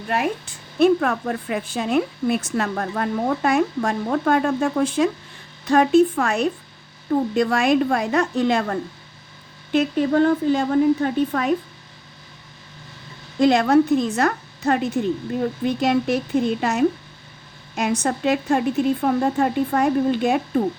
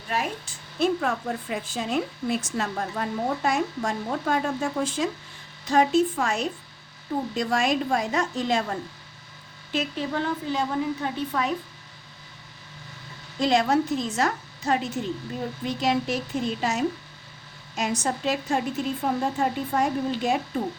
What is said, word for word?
Write improper fraction in mixed number. One more time, one more part of the question. thirty-five to divide by the eleven. Take table of eleven and thirty-five. eleven threes are thirty-three. We, we can take three times and subtract thirty-three from the thirty-five. We will get two.